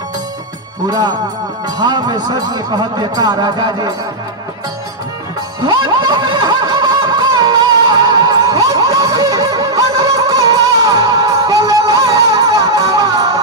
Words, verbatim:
पूरा भाव में सच के कहते का राजा जी